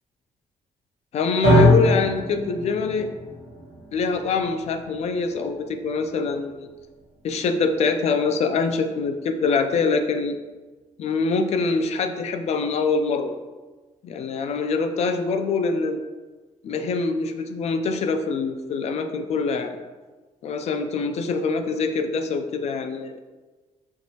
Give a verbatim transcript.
هم بيقولوا يعني الكبد الجملي ليها طعم مش عارف مميز، أو بتبقى مثلا الشدة بتاعتها مثلا أنشف من الكبدة العادية، لكن ممكن مش حد يحبها من أول مرة. يعني أنا ما جربتهاش برضه، لأن مهم مش بتبقى منتشرة في, ال... في الأماكن كلها يعني. مثلا بتبقى منتشرة في أماكن زي كرداسة وكده يعني.